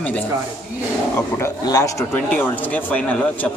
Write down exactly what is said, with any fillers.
ಇದೆ. Output last twenty ಅವರ್ಸ್ಗೆ final chapati